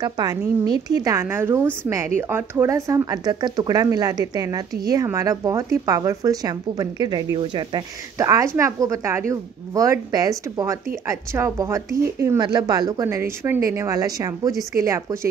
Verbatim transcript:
का पानी, मेथी दाना, रोज़मेरी और थोड़ा सा हम अदरक का टुकड़ा मिला देते हैं ना, तो ये हमारा बहुत ही पावरफुल शैम्पू बनके रेडी हो जाता है। तो आज मैं आपको बता रही हूँ वर्ड बेस्ट, बहुत ही अच्छा और बहुत ही मतलब बालों को नरिशमेंट देने वाला शैम्पू, जिसके लिए आपको चाहिए